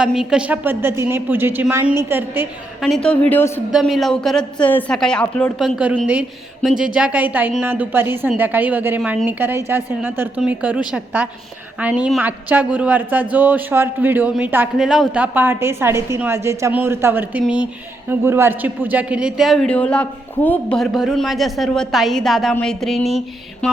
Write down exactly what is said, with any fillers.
मी कशा पद्धतीने पूजेची मांडणी करते आणि तो व्हिडिओसुद्धा मी लवकरच सकाळी अपलोड पण करून देईल. म्हणजे ज्या काही ताईंना दुपारी संध्याकाळी वगैरे मांडणी करायची असेल ना तर तुम्ही करू शकता. आणि मागच्या गुरुवारचा जो शॉर्ट व्हिडिओ मी टाकलेला होता पहाटे साडेतीन वाजेच्या मुहूर्तावरती मी गुरुवारची पूजा केली, त्या व्हिडिओला खूप भरभरून माझ्या सर्व ताई दादा मैत्रिणी